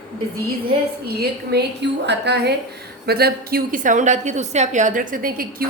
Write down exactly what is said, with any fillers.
Disease है। Coeliac में Q आता है, मतलब क्यू की साउंड आती है, तो उससे आप याद रख सकते हैं कि क्यू